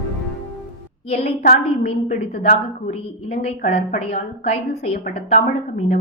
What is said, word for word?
எல்லை தாண்டி மீன்பிடித்ததாக கூறி இலங்கை கடற்படையால் கைது செய்யப்பட்ட தமிழக மீனவர்